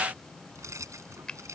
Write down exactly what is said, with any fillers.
(no speech)